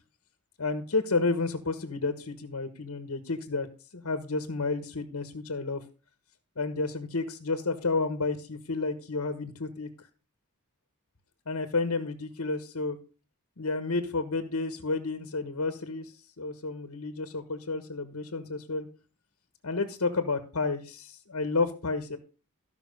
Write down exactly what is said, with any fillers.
And cakes are not even supposed to be that sweet, in my opinion. They're cakes that have just mild sweetness, which I love. And there are some cakes just after one bite, you feel like you're having toothache. And I find them ridiculous. So they are made for birthdays, weddings, anniversaries, or some religious or cultural celebrations as well. And let's talk about pies. I love pies.